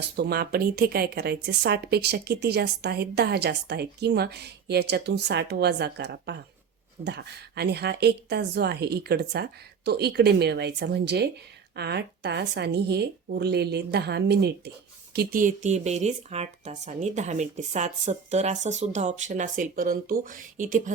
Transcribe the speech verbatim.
असतो. मग आपण इथे काय करायचे, साठ पेक्षा किती जास्त आहेत, दहा जास्त आहेत, किंवा याच्यातून साठ वजा करा, पहा दहा, आणि हा एक तास जो आहे इकडचा तो इकडे मिळवायचा, म्हणजे आठ तास आणि हे उरलेले दहा मिनिटे किती येते बेरीज, आठ तास आणि दहा मिनिटे. सात सत्तर असा सुद्धा ऑप्शन असेल, परंतु इथे